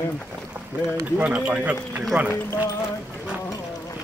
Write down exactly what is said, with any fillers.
Iguana, Parigot, iguana.